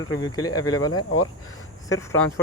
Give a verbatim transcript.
review के लिए available है और सिर्फ ट्रांसफर